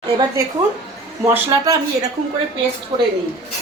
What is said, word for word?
এবার দেখুন মশলাটা আমি এরকম করে পেস্ট করে নিই।